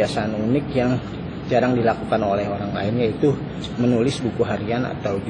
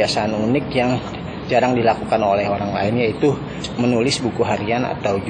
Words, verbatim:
Kebiasaan unik yang jarang dilakukan oleh orang lain yaitu menulis buku harian atau